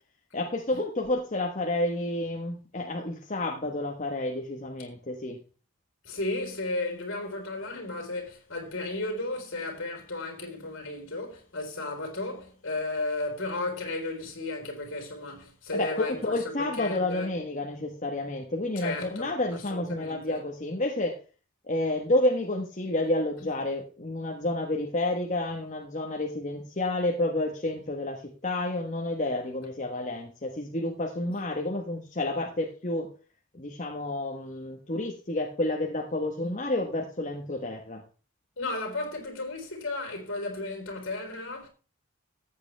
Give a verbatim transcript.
E a questo punto forse la farei, eh, il sabato la farei decisamente, sì. Sì, se dobbiamo controllare in base al periodo, se è aperto anche di pomeriggio, al sabato, eh, però credo di sì, anche perché insomma se Vabbè, leva in appunto, o il corso il sabato o la weekend, domenica necessariamente, quindi una certo, giornata diciamo se ne va via assolutamente. così. Invece eh, dove mi consiglia di alloggiare? In una zona periferica, in una zona residenziale, proprio al centro della città? Io non ho idea di come sia Valencia. Si sviluppa sul mare? Come funziona? Cioè la parte più, diciamo, mh, turistica è quella che dà proprio sul mare o verso l'entroterra? No, la parte più turistica è quella più entroterra,